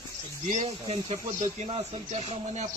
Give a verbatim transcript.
जे त्यांच्या पद्धतीनं असेल त्याप्रमाणे